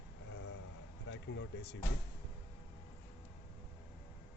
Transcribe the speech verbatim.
uh, racking out A C B.